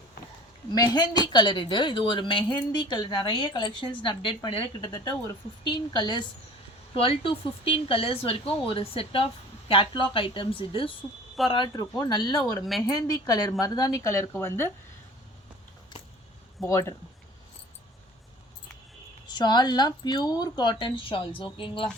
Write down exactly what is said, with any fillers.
Mehndi colour இது இது ஒரு மெஹந்தி கலர். நிறைய கலெக்ஷன்ஸ் நான் அப்டேட் பண்ணிடுறேன். கிட்டத்தட்ட ஒரு fifteen colours twelve to fifteen colours வரைக்கும் ஒரு செட் ஆஃப் கேட்லாக் ஐட்டம்ஸ். இது சூப்பராக இருக்கும். நல்ல ஒரு மெஹந்தி கலர் மருதாணி கலருக்கு வந்து பார்டர். ஷால்லாம் pure cotton shawls. ஓகேங்களா,